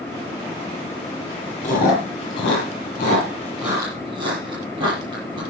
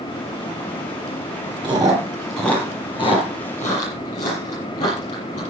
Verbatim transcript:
(no speech)